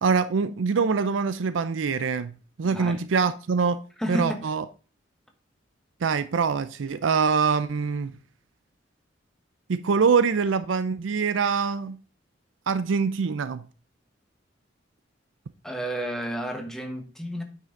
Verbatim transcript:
Ora, un di nuovo una domanda sulle bandiere. So che non Vai. ti piacciono, però dai, provaci. Ehm, i colori della bandiera argentina. Eh, Argentina.